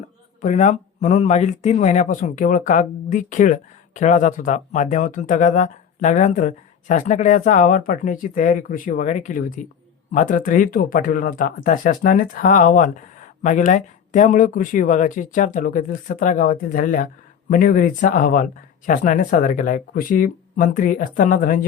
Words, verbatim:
परिणाम म्हणून मागील तीन महिन्यापासून केवळ कागदी खेळ खेळला जात होता. माध्यमातून तगादा लागल्यानंतर शासनाकडे याचा अहवाल पाठवण्याची तयारी कृषी विभागाने केली होती, मात्र तरीही तो पाठवला नव्हता. आता शासनानेच हा अहवाल मागितला आहे. त्यामुळे कृषी विभागाचे चार तालुक्यातील सतरा गावातील झालेल्या मनिवगिरीचा अहवाल शासनाने सादर केला आहे. कृषी मंत्री असताना धनंजय